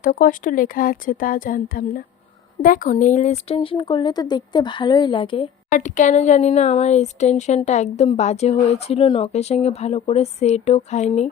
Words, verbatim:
এত কষ্ট লেখা আছে তা জানতাম না। দেখো নেইল এক্সটেনশন করলে তো দেখতে ভালোই লাগে, বাট কেন জানি না আমার এক্সটেনশনটা একদম বাজে হয়েছিল, নখের সঙ্গে ভালো করে সেটও খায়নি।